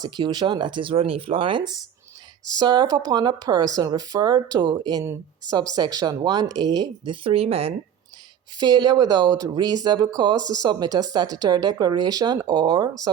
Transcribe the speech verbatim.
prosecution, that is Ronnie Florence, serve upon a person referred to in subsection one A, the three men, failure without reasonable cause to submit a statutory declaration, or